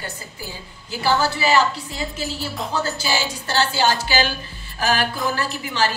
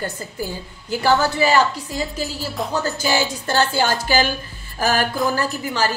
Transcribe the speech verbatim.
कर सकते हैं। ये कहवा जो है आपकी सेहत के लिए बहुत अच्छा है। जिस तरह से आजकल कोरोना की बीमारी